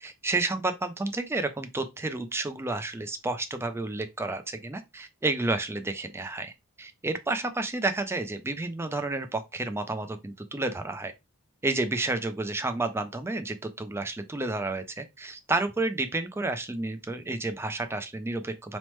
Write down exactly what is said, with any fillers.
সেই সংবাদ মাধ্যম থেকে এরকম তথ্যের উৎসগুলো আসলে স্পষ্টভাবে উল্লেখ করা আছে কিনা এগুলো আসলে দেখে নেওয়া হয়। এর পাশাপাশি দেখা যায় যে বিভিন্ন ধরনের পক্ষের মতামতও কিন্তু তুলে ধরা হয়। এই যে বিশ্বাসযোগ্য যে সংবাদ মাধ্যমে যে তথ্যগুলো আসলে তুলে ধরা হয়েছে তার উপরে ডিপেন্ড করে আসলে নিরপে- এই যে ভাষাটা আসলে নিরপেক্ষ